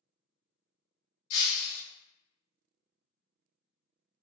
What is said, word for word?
(no speech)